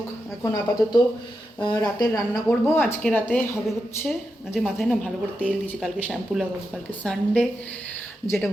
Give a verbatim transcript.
এখন আপাতত রাতের রান্না করব। আজকে রাতে হবে হচ্ছে, আজকে মাথায় না ভালো করে তেল দিয়েছি, কালকে শ্যাম্পু লাগাবো, কালকে সানডে, যেটা